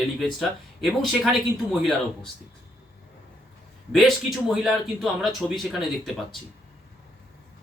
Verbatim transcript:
ডেলিগেটসরা, এবং সেখানে কিন্তু মহিলারা উপস্থিত, বেশ কিছু মহিলার কিন্তু আমরা ছবি সেখানে দেখতে পাচ্ছি।